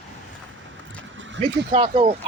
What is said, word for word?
Mika Kako